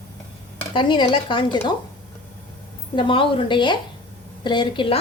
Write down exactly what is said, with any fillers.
தண்ணி நல்லா காஞ்சதும் இந்த மாவு உருண்டையை இதில் இறக்கிடலாம்.